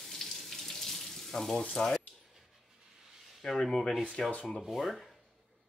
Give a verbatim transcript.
on both sides. Gonna remove any scales from the board.